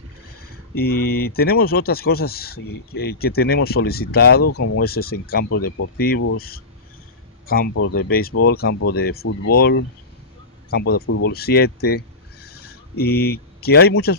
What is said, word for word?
Y tenemos otras cosas que, que tenemos solicitado, como estos en campos deportivos, campos de béisbol, campos de fútbol, campo de fútbol siete, y que hay muchas